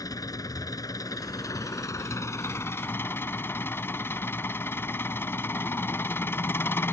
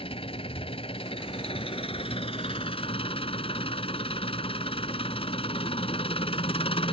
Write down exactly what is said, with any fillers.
(no speech)